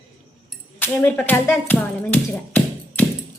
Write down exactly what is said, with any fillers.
మిరపకాయలు దంచుకోవాలి మంచిగా.